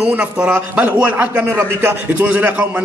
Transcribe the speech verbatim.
افترى بل هو الحق من ربك لتنذر قوما